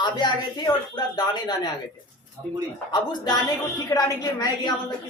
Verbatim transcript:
आगे आ गए थे और पूरा दाने दाने आ गए थे। अब उस दाने को ठीक कराने के लिए मैं गया, मतलब